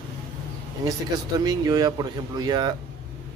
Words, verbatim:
En este caso también yo ya, por ejemplo, ya